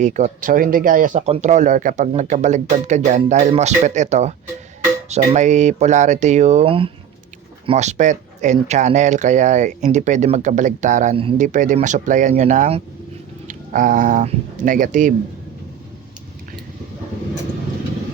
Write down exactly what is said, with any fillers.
ikot. So hindi gaya sa controller kapag nagkabaligtad ka dyan, dahil MOSFET ito, so may polarity yung MOSFET and channel, kaya hindi pwede magkabaligtaran, hindi pwede masuplayan yun ng uh, negative.